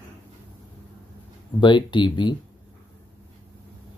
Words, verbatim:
by T B